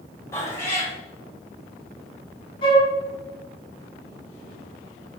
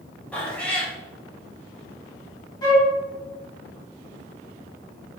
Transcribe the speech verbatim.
(no speech)